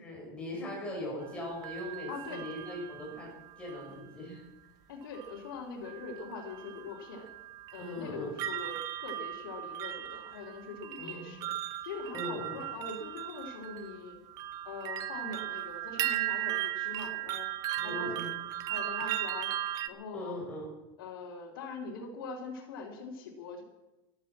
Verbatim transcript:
是淋上热油胶嘛，因为我每啊，对，次淋热油都怕溅到自己。哎，对，我说到那个日的话，就是水煮肉片，嗯，那个是我特别需要淋热油的，还有那个水煮鱼也是。其实还好，我不知道啊，我做最后的时候你呃放点那个在上面撒点那个芝麻，然后还有还有那个辣椒，然后呃，当然你那个锅要先出来，就先起锅，